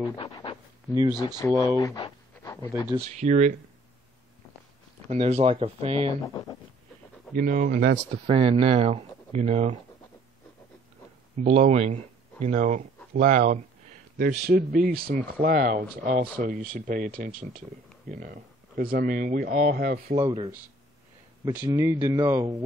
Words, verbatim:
music's low, or they just hear it, and there's like a fan, you know, and that's the fan now, you know, blowing, you know, loud. There should be some clouds also you should pay attention to, you know, because I mean we all have floaters, but you need to know